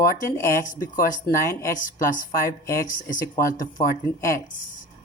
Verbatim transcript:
fourteen x because nine x plus five x is equal to fourteen x.